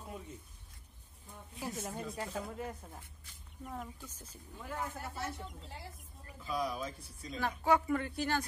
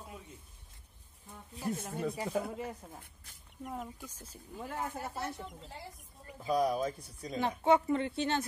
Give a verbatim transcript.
मुर्गी हां किती लागेल त्यांचा मुर्गी असला ना किती मुर्गी असला पाचशे हां वाकी सिसिल ना कोक मुर्गी किना